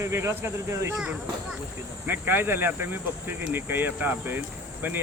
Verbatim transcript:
वेगळाच काहीतरी स्टुडंट गोष्टीचा नाही काय झालं आता मी बघतोय की नाही काही आता आपण पण